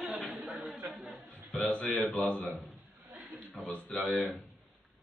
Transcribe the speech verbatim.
V Praze je blázna. A v Ostravě